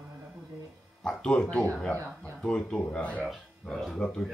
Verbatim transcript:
Putih. Patuh itu ya, patuh itu ya, ya. Nah, juga tuh